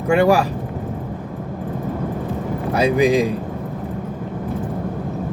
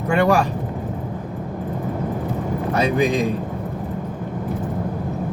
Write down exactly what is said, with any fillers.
เขาเรียกว่าไฮเวย์